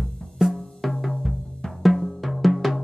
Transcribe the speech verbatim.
(no speech)